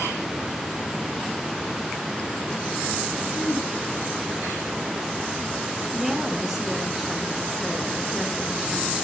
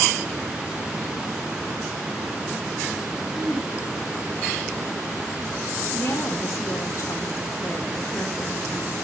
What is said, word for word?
Yeah, this is something so interesting.